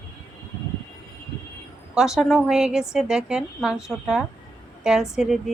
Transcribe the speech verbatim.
কষানো হয়ে গেছে, দেখেন মাংসটা তেল ছেড়ে দিয়ে